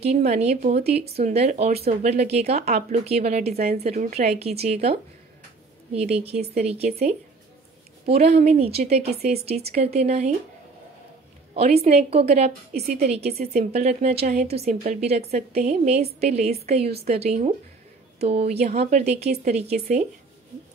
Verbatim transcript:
यकीन मानिए बहुत ही सुंदर और सोबर लगेगा। आप लोग ये वाला डिज़ाइन ज़रूर ट्राई कीजिएगा। ये देखिए इस तरीके से पूरा हमें नीचे तक इसे स्टिच कर देना है। और इस नेक को अगर आप इसी तरीके से सिंपल रखना चाहें तो सिंपल भी रख सकते हैं। मैं इस पे लेस का यूज़ कर रही हूँ। तो यहाँ पर देखिए इस तरीके से